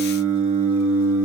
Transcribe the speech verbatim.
(no speech)